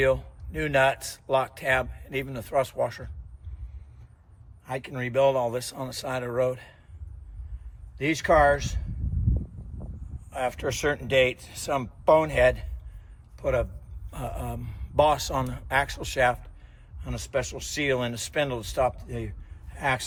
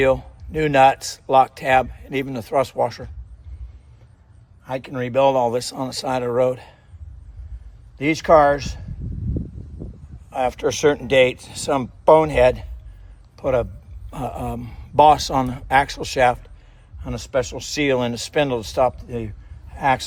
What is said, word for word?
new nuts, lock tab, and even the thrust washer. I can rebuild all this on the side of the road. These cars, after a certain date, some bonehead put a, a um, boss on the axle shaft and a special seal in the spindle to stop the axle.